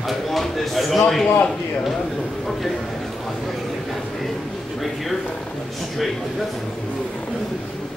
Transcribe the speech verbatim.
I want this. It's not wall here. Okay. Right here, straight.